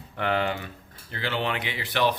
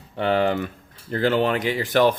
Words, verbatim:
Um, you're going to want to get yourself